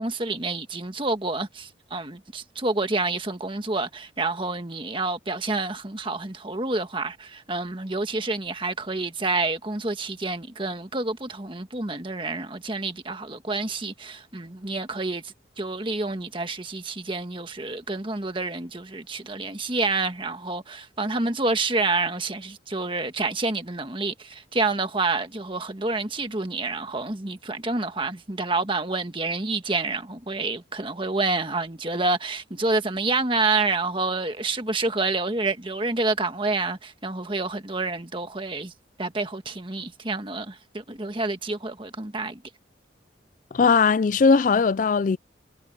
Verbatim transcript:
公司里面已经做过，嗯，做过这样一份工作，然后你要表现很好、很投入的话，嗯，尤其是你还可以在工作期间，你跟各个不同部门的人，然后建立比较好的关系，嗯，你也可以就利用你在实习期间，就是跟更多的人就是取得联系啊，然后帮他们做事啊，然后显示就是展现你的能力。这样的话，就会很多人记住你，然后你转正的话，你的老板问别人意见，然后会可能会问啊，你觉得你做的怎么样啊？然后适不适合留任留任这个岗位啊？然后会有很多人都会在背后挺你，这样的留留下的机会会更大一点。哇，你说的好有道理。